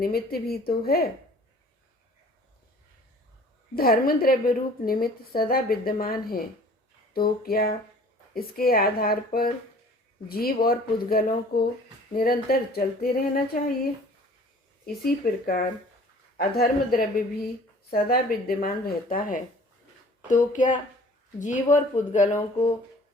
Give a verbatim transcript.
निमित्त भी तो है। धर्म द्रव्य रूप निमित्त सदा विद्यमान है, तो क्या इसके आधार पर जीव और पुद्गलों को निरंतर चलते रहना चाहिए? इसी प्रकार अधर्म द्रव्य भी सदा विद्यमान रहता है, तो क्या जीव और पुद्गलों को